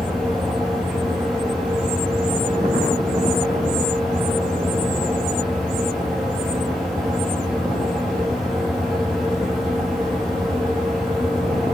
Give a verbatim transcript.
(no speech)